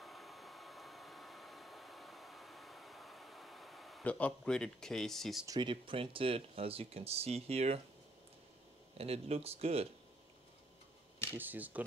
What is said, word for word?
The upgraded case is three D printed, as you can see here, and it looks good. This is gonna